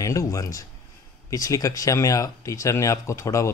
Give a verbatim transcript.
And once. पिछली कक्षा में टीचर ने आपको थोड़ा बहुत